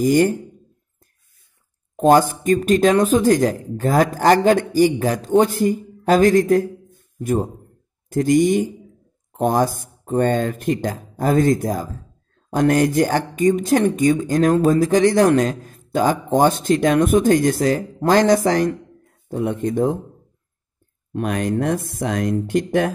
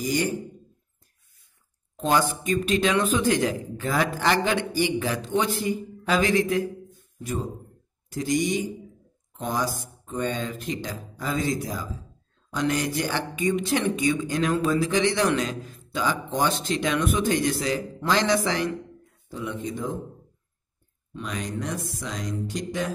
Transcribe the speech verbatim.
એ cos cube થીટાનો શું થઈ જાય ઘાત આગળ એક ઘાત ઓછી આવી રીતે જુઓ थ्री cos સ્ક્વેર થીટા આવી રીતે આવે અને જે આ ક્યુબ છે ને ક્યુબ એને હું બંધ કરી દઉં ને તો આ cos થીટાનું શું થઈ જશે માઈનસ સાઇન તો લખી દો માઈનસ સાઇન થીટા